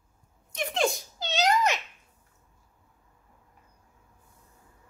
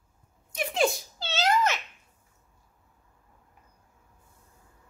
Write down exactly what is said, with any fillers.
Kiss, kiss.